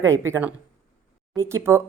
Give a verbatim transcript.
കഴിപ്പിക്കണം. എനിക്കിപ്പോൾ